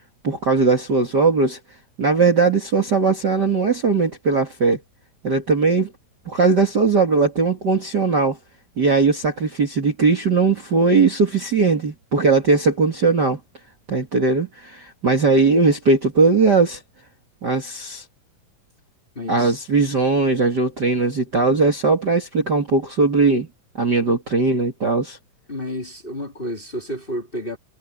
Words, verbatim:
por causa das suas obras, na verdade, sua salvação ela não é somente pela fé, ela é também por causa das suas obras, ela tem uma condicional. E aí o sacrifício de Cristo não foi suficiente, porque ela tem essa condicional, tá entendendo? Mas aí eu respeito todas as, as, as Mas, visões, as doutrinas e tal, é só para explicar um pouco sobre a minha doutrina e tal. mas uma coisa, se você for pegar